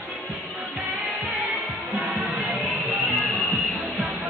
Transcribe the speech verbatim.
(no speech)